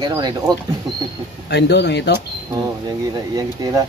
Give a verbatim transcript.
Kaya naman ay doot. Ay doot ang ito? Oo, oh, yung, yung kitira.